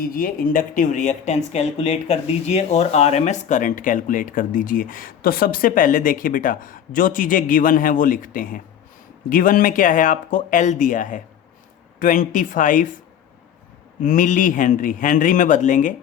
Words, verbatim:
कीजिए, inductive reactance calculate कर दीजिए और आरएमएस करंट कैलकुलेट कर दीजिए। तो सबसे पहले देखिए बेटा, जो चीज़ें गिवन हैं वो लिखते हैं। गिवन में क्या है, आपको एल दिया है पच्चीस मिली हेनरी, हेनरी में बदलेंगे